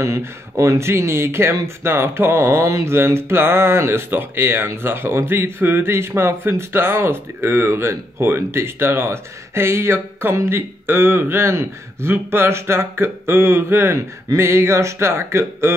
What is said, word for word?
Und Genie kämpft nach Thomsens Plan, ist doch Ehrensache und sieht für dich mal finster aus. Die Öhren holen dich da raus. Hey, hier kommen die Öhren, super starke Öhren, mega starke Öhren.